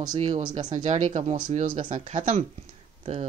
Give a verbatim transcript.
मौसम ओस गसन जाड़े का मौसम ओस गसन खत्म तो